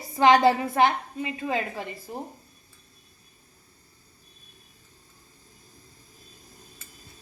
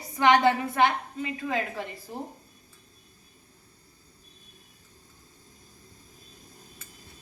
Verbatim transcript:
સ્વાદ અનુસાર મીઠું એડ કરીશું।